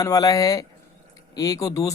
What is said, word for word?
वाला है, ए को दो